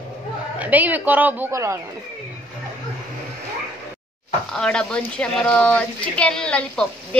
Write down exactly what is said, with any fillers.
बेगी करो भूक लगे बन चिकेन लॉलीपॉप